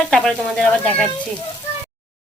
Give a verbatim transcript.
তারপরে তোমাদের আবার দেখাচ্ছি।